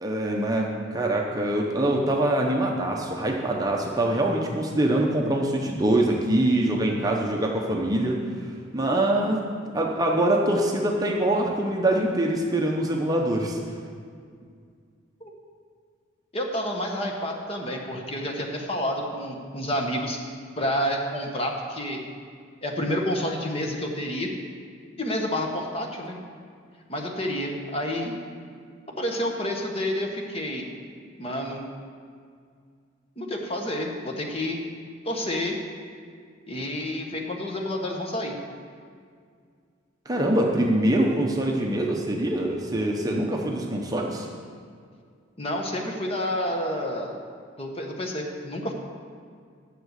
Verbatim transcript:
É, mas, caraca, eu, eu tava animadaço, hypadaço. Eu tava realmente considerando comprar um Switch dois aqui, jogar em casa, jogar com a família. Mas a- agora a torcida tá igual a comunidade inteira esperando os emuladores. Eu tava mais hypado também, porque eu já tinha até falado com, com uns amigos pra comprar, porque é o primeiro console de mesa que eu teria. De mesa barra portátil, né? Mas eu teria. Aí apareceu o preço dele e eu fiquei, mano, não tem o que fazer. Vou ter que torcer e ver quando os emuladores vão sair. Caramba, primeiro console de mesa seria? Você nunca foi dos consoles? Não, sempre fui da, do, P- do P C. Nunca.